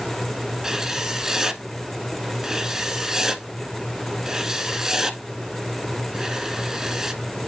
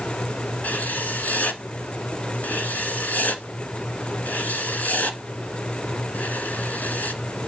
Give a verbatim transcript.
(no speech)